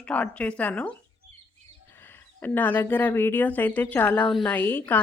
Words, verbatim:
Start చేశాను. నా దగ్గర వీడియోస్ అయితే చాలా ఉన్నాయి.